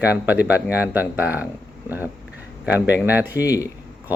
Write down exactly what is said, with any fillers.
การปฏิบัติงานต่างๆนะครับการแบ่งหน้าที่